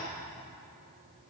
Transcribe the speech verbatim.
(no speech)